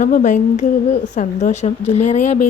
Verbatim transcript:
അപ്പോൾ ഭയങ്കര ഒരു സന്തോഷം. ജുമേറയ